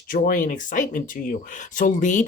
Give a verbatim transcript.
joy and excitement to you. So lead